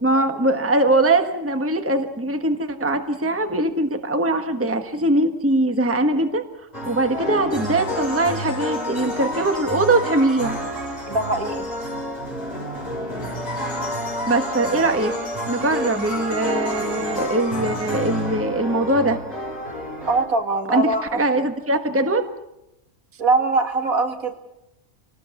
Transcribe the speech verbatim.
ما ب... والله انا بقول لك بيقول لك انت لو قعدتي ساعه بيقول لك انت في اول عشر دقايق هتحسي ان انت زهقانه جدا، وبعد كده هتبداي تطلعي الحاجات اللي مكركبه في الاوضه وتعمليها. ده حقيقي. بس ايه رايك نجرب ال... ال... ال- الموضوع ده؟ اه طبعا عندك انا. حاجه عايزه تضيفيها في الجدول؟ لا لا لا، حلو قوي كده.